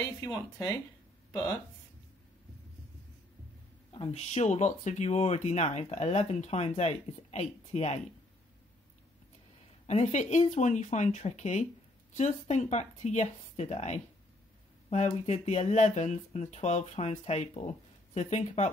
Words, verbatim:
if you want to, but I'm sure lots of you already know that eleven times eight is eighty-eight. And if it is one you find tricky, just think back to yesterday where we did the elevens and the twelve times table. So think about